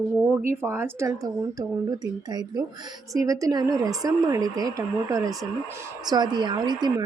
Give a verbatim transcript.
ಹೋಗಿ ಫಾಸ್ಟಲ್ಲಿ ತೊಗೊಂಡು ತೊಗೊಂಡು ತಿಂತಾಯಿದ್ಲು. ಸೊ ಇವತ್ತು ನಾನು ರಸಮ್ ಮಾಡಿದ್ದೆ, ಟೊಮೊಟೊ ರಸಮ್. ಸೊ ಅದು ಯಾವ ರೀತಿ